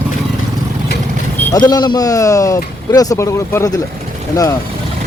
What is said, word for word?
அதெல்லாம் நம்ம பிரயாசப்பட படுறதில்லை. ஏன்னா